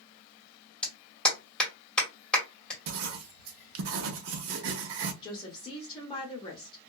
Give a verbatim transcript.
Joseph seized him by the wrist